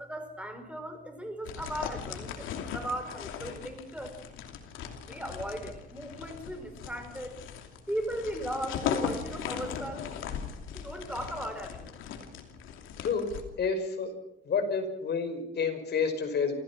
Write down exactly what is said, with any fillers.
Because time travel isn't just about adventure, it's about rebuilding trust. We avoided movements we mishandled, people we lost, version of ourselves we don't talk about anymore. True, if what if we came face to face